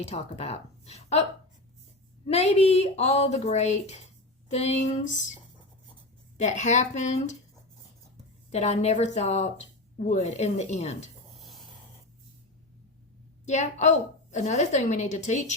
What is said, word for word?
talk about? Oh, maybe all the great things that happened that I never thought would in the end. Yeah. Oh, another thing we need to teach